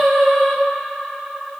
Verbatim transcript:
(no speech)